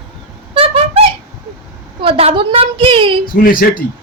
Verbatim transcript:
তোমার দাদুর নাম কি? সুনীল শেট্টি।